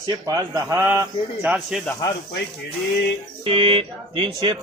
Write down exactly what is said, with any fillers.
पाच दहा चारशे दहा रुपये खेडी तीनशे